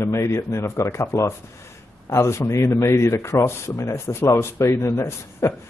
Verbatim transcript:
intermediate, and then I've got a couple of others from the intermediate across. I mean, that's the slowest speed, and that's